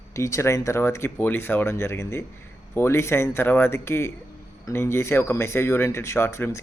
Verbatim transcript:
Teacher అయిన తర్వాతకి police అవ్వడం జరిగింది. పోలీస్ అయిన తర్వాతకి నేను చేసే ఒక మెసేజ్ ఓరియంటెడ్ షార్ట్ ఫిల్మ్స్